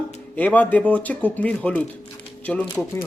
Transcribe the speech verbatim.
এবার দেবো হচ্ছে কুকমির হলুদ। চলুন কুকমির